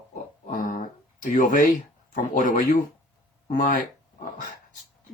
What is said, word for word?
uh, U of A, from Ottawa U, my uh,